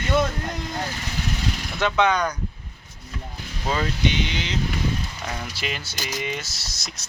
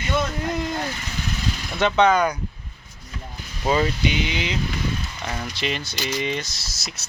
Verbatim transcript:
Yun. Ano pa? forty. And change is sixty.